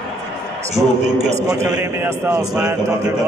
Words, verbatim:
Сколько времени осталось на этом?